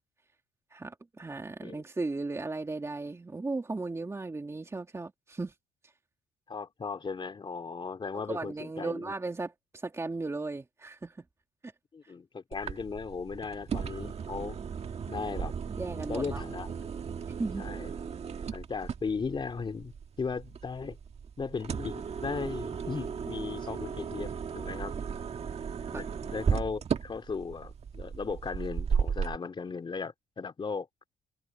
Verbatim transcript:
หา หาหนังสือ หรืออะไรใด ๆ โอ้โฮ ข้อมูลเยอะมากเดี๋ยวนี้ ชอบ ๆ ชอบ ชอบใช่ไหม? อ๋อ แสดงว่าเมปื่อก่อนยนคนสังนใจเนโดนวา่าะ เป็น ส สแกมอยู่เลย อืม สแกมใช่ไหม? โอ้โฮ ไม่ได้แล้ว ตอนนี้เขาได้แบบ แย่งกันได้หมเดลื่อนแล้ว หา ใช่ หลังจากปีที่แล้วเห็นที่ว่าได้ ได้เป็นอีก ได้ มี Solid ATM ถูกไหมครับ? มันได้เข้า เข้าสู่แบบ ร ระบบการเงินของสถาบันการเงินระดับ ระดับโลก